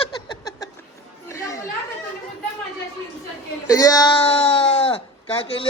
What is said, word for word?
या काय केली